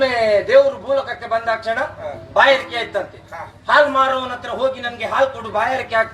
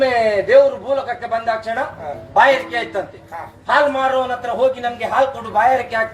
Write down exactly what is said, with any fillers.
ದೇವರು ಭೂಲೋಕಕ್ಕೆ ಬಂದಾಕ್ಷಣ ಬಾಯಾರಿಕೆ ಆಯ್ತಂತೆ. ಹಾಲು ಮಾರುವವನ ಹತ್ರ ಹೋಗಿ ನನ್ಗೆ ಹಾಲು ಕೊಡು ಬಾಯಾರಿಕೆ